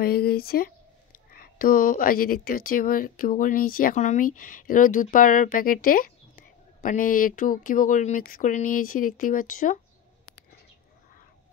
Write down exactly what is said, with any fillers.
হয়ে গেছে। তো আজ দেখতে হচ্ছে এবার কিবো করে নিয়েছি। এখন আমি এগুলো দুধ পাউডার প্যাকেটে মানে একটু কিবো করে মিক্স করে নিয়েছি, দেখতেই পাচ্ছ।